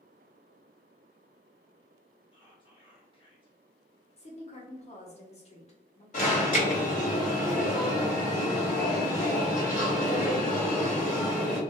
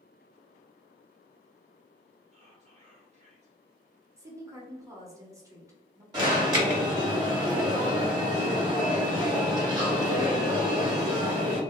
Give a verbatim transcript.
Sidney Carton paused in the street.